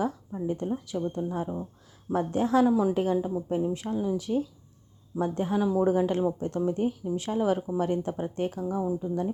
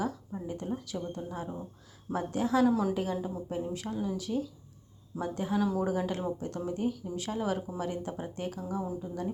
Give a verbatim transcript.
పండితులు చెబుతున్నారు. మధ్యాహ్నం ఒంటి గంట ముప్పై నిమిషాల నుంచి మధ్యాహ్నం మూడు గంటల ముప్పై తొమ్మిది నిమిషాల వరకు మరింత ప్రత్యేకంగా ఉంటుందని